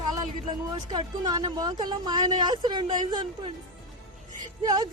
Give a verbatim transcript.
కాలాలకి ఇట్లా కోసి కట్టుకున్నా అన్న మోకల్లో మా ఆయన యాక్సిడెంట్ అయింది అనుకోండి.